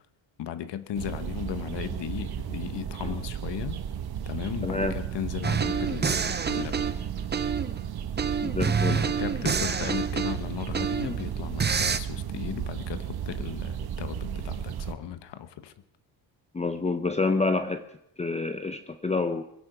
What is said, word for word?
وبعد كده بتنزل عليهم بمعلقة دقيق، الدقيق يتحمص شوية. تمام. بعد كده تمام. بتنزل عليهم باللبن. زي الفل. بعد كده بتفضل تقلب كده على نار هادية، بيطلع معاك صوص تقيل. بعد كده تحط ال- التوابل بتاعتك سواء ملح أو فلفل. مظبوط. بس انا بقى لو حتة آه، قشطة كده